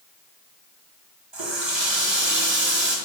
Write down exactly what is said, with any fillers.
(no speech)